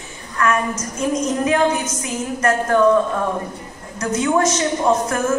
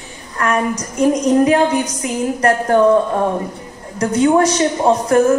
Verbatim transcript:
And in India, we've seen that the, um, the viewership of film